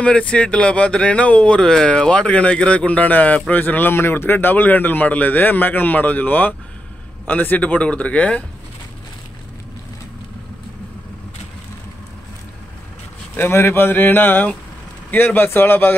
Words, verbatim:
மாதிரி சீட்டில் பார்த்துட்டீங்கன்னா ஒவ்வொரு வாட்டர் கேன் வைக்கிறதுக்கு உண்டான ப்ரொவிஷன் எல்லாம் பண்ணி கொடுத்துருக்கு. டபுள் ஹேண்டில் மாடல் இது, மேக்கன் மாடல் சொல்லுவோம். அந்த சீட்டு போட்டு கொடுத்துருக்கு. இதே மாதிரி பார்த்துட்டீங்கன்னா கியர் பாக்ஸ் வேலை பார்க்க